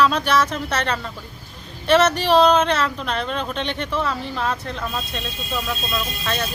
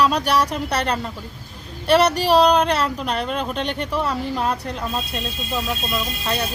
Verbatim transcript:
আমার যা আছে আমি তাই রান্না করি। এবার দিয়ে ও আরে আনতো না, এবারে হোটেলে খেতো, আমি মা ছেলে আমার ছেলে শুধু আমরা কোনো রকম খাই।